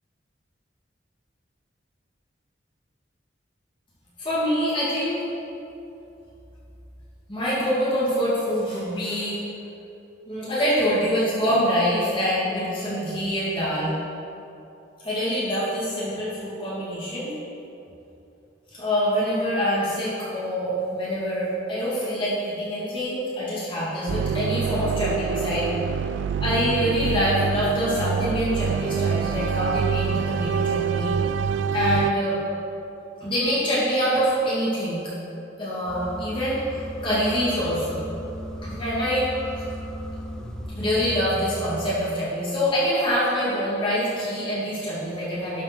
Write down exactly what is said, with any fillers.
For me, I think my go-to comfort food would be, mm, as I told you, it's warm rice and with some ghee and dal. I really love this simple food combination. Uh, whenever I'm sick or whenever I don't feel like eating anything, I just have this with any form of chutney beside. I really love, love the South Indian chutney styles, like how they make the tomato chutney, and uh, they make chutney out of anything, uh, even curry leaves also. And I really love this concept of chutney. So I can have my warm rice, ghee, and these chutneys. I can have